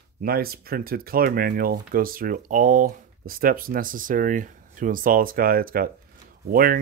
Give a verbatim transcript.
Nice printed color manual, goes through all the steps necessary to install this guy. It's got wiring